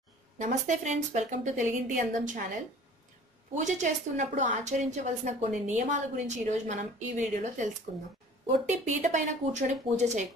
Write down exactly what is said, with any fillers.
నమస్తే friends, welcome to తెలుగింటి అందం ఛానల్. పూజ చేస్తున్నప్పుడు ఆచరించవలసిన కొన్ని నియమాల గురించి ఈ రోజు మనం ఈ వీడియోలో తెలుసుకుందాం. ఒట్టి పీట పైన కూర్చొని పూజ చేయకు.